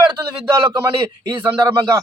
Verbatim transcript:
పెడుతుంది విద్యాలోకం అని ఈ సందర్భంగా